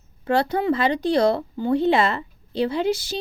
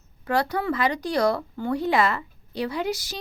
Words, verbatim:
প্রথম ভারতীয় মহিলা এভারেস্ট